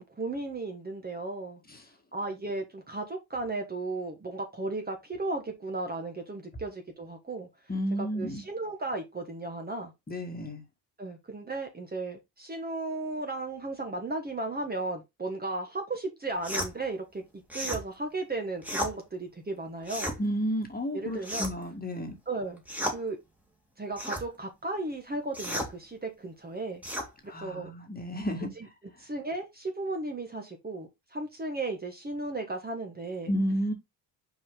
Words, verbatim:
고민이 있는데요. 아 이게 좀 '가족 간에도 뭔가 거리가 필요하겠구나.'라는 게 좀 느껴지기도 하고 제가 그 음. 시누가 있거든요 하나. 네. 예. 근데 인제 시누랑 항상 만나기만 하면 뭔가 하고 싶지 않은데 이렇게 이끌려서 하게 되는 그런 것들이 되게 많아요. 음. 어 예를 들면 그러시구나. 네. 예. 그 제가 가족 가까이 살거든요 그 시댁 근처에. 그래서 아 네. 그 집 이 층에 시부모님이 사시고 삼 층에 이제 시누네가 사는데 음.